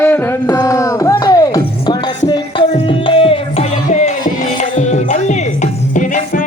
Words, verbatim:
மனசுக்குள்ளே